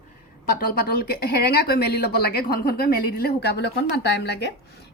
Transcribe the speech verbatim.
পাতল পাতলকৈ হেৰেঙাকৈ মেলি ল'ব লাগে, ঘন ঘনকৈ মেলি দিলে শুকাবলৈ অকণমান টাইম লাগে।